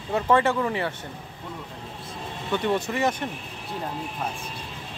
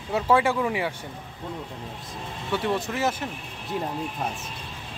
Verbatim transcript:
এবার কয়টা গরু নিয়ে আসছেন? পনেরোটা নিয়ে আসছি। প্রতি বছরই আসেন? জি না, আমি ফার্স্ট।